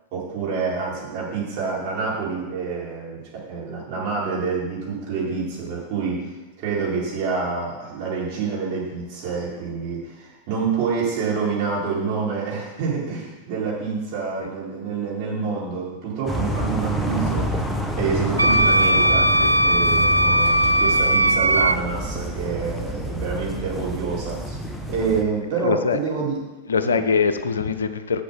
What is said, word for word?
Oppure anzi la pizza da Napoli è, cioè, è la, la madre de- di tutte le pizze, per cui credo che sia la regina delle pizze, quindi non può essere rovinato il nome della pizza nel, nel- nel mondo. Purtroppo, e soprattutto in America, eh, c'è questa pizza all'ananas che è veramente odiosa. Eh, Lo però sai, ti devo dire... lo sai che, scusami se ti interrompo,